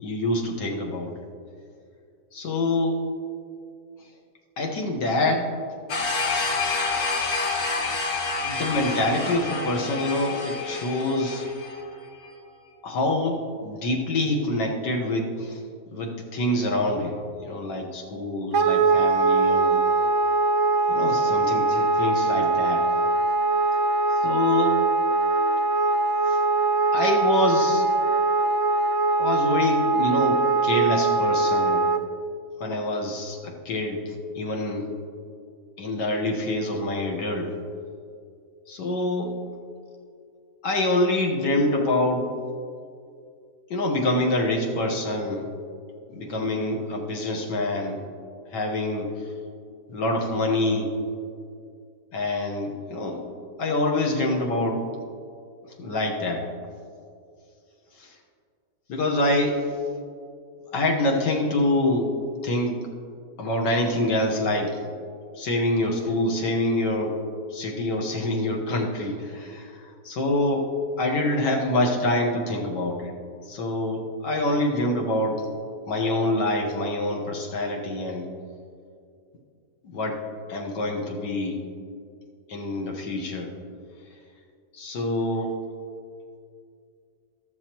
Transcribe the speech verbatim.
you used to think about. So I think that the mentality of a person, you know, it shows how deeply he connected with with the things around him, you know, like schools, like family, or you know, something th- things like that. So I was was very, you know, careless person when I was a kid, even in the early phase of my adult. So I only dreamt about, you know, becoming a rich person, becoming a businessman, having a lot of money, and you know, I always dreamed about like that because I I had nothing to think about anything else like saving your school, saving your city, or saving your country. So I didn't have much time to think about it. So I only dreamed about my own life, my own personality, and what I'm going to be in the future. So